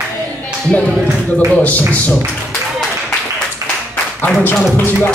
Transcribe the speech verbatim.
Let the redeemed of the Lord say so. I'm not trying to put you out.